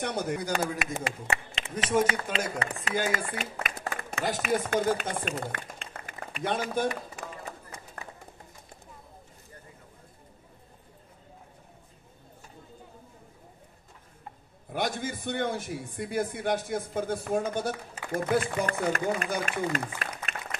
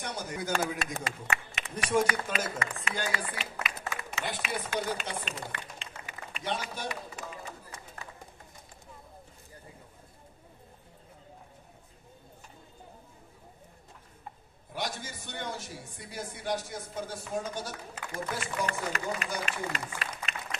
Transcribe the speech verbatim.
त्यामध्ये मी त्यांना विनंती करतो विश्वजित तळेकर सीआयएससी राष्ट्रीय स्पर्धेत कांस्य पदक। यानंतर राजवीर सूर्यवंशी सीबीएसई राष्ट्रीय स्पर्धेत स्वर्ण पदक व बेस्ट बॉक्सर दोन हजार चोवीस।